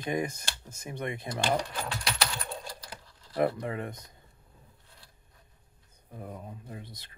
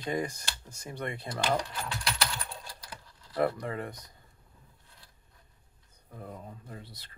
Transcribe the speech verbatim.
case. It seems like it came out. Oh, there it is. So there's a screw.